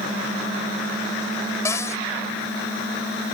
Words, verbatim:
(no speech)